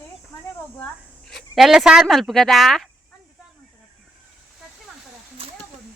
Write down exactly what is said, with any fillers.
ಎಲ್ಲ ಸಾರು ಮಲ್ಪ కదా